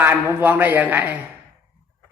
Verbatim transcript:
การผมฟ้องได้ยังไง